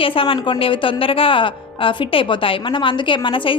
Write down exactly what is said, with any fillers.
చేసామనుకోండి అవి తొందరగా ఫిట్ అయిపోతాయి. మనం అందుకే మన సైజ్